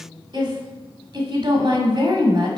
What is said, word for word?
If, if you don't mind very much,